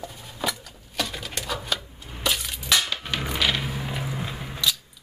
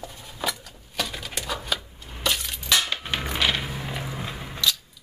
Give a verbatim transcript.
(no speech)